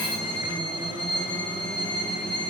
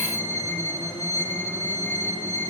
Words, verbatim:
(no speech)